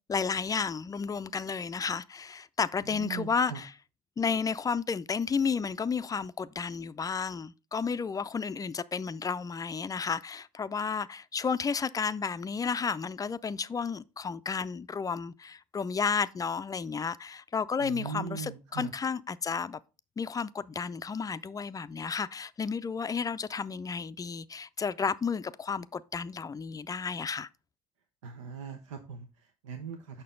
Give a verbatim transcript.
หลาย ๆ อย่างรวม ๆ กันเลยนะคะ แต่ประเด็นคอืม ือว่า ค่ะ ใน ในความตื่นเต้นที่มี มันก็มีความกดดันอยู่บ้าง ก็ไม่รู้ว่าคนอื่น ๆ จะเป็นเหมือนเราไหมอะนะคะ เพราะว่าช่วงเทศกาลแบบนี้ล่ะค่ะ มันก็จะเป็นช่วงของการรวม รวมญาติเนาะ อะไรอย่างเงี้ย เราก็เลอืยมีความรู้ม สึกคค่่อนะ ข้าง อาจจะแบบมีความกดดันเข้ามาด้วย แบบเนี้ยค่ะ เลยไม่รู้ว่า เอ๊ะ เราจะทำยังไงดี จะรับมือกับความกดดันเหล่านี้ได้อะค่ะ? อา ครับผม งั้นขอ ถ